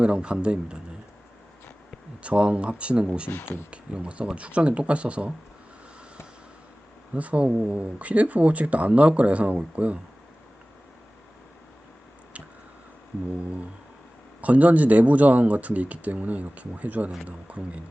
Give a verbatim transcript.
이랑 반대입니다. 네. 저항 합치는 공식 있죠. 이렇게 이런 거 써가지고 축전기 똑같이 써서 그래서 뭐 피디에프 법칙도 안 나올 거라 예상하고 있고요. 뭐 건전지 내부 저항 같은 게 있기 때문에 이렇게 뭐 해줘야 된다 뭐 그런 게 있는.